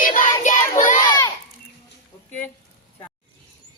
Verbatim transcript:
okay